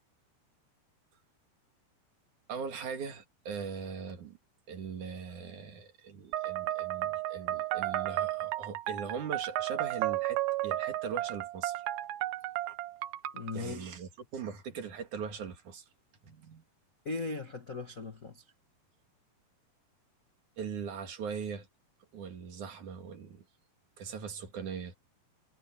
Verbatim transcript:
اول حاجه آه، ال ال- ال- ال- ال- اللي هم ش- شبه الحته الحته الوحشه اللي في مصر. يعني لما ماشي. بشوفهم بفتكر الحته الوحشه اللي في مصر. ايه هي الحتة الوحشة اللي في مصر؟ العشوائيه والزحمه والكثافه السكانيه.